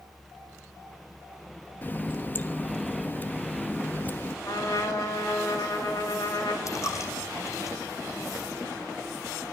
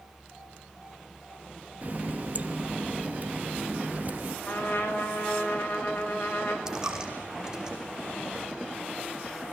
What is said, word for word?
(no speech)